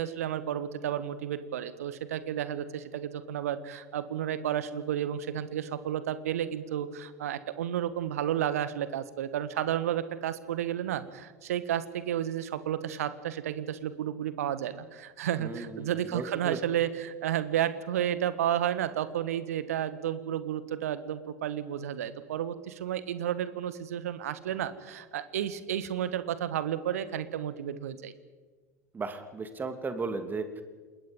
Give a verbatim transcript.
আসলে আমার পরবর্তীতে আবার মোটিভেট করে। তো সেটাকে দেখা যাচ্ছে সেটাকে যখন আবার আ পুনরায় করা শুরু করি এবং সেখান থেকে সফলতা পেলে কিন্তু আ একটা অন্যরকম ভালো লাগা আসলে কাজ করে। কারণ সাধারণভাবে একটা কাজ করে গেলে না, সেই কাজ থেকে ওই যে, যে সফলতার স্বাদটা সেটা কিন্তু আসলে পুরোপুরি পাওয়া যায় না। হুম, যদি কখনো আসলে আসলে আ ব্যর্থ হয়ে এটা পাওয়া হয় না, তখন এই যে এটা একদম পুরো গুরুত্বটা একদম প্রপারলি বোঝা যায়। তো পরবর্তী সময় এই ধরনের কোনো সিচুয়েশন আসলে না, আ এই এই সময়টার কথা ভাবলে পরে খানিকটা মোটিভেট হয়ে যাই। বাহ! বেশ চমৎকার বললেন যে